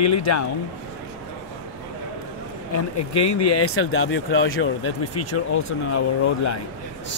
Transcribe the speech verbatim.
really down. And again, the S L W closure that we feature also on our road line.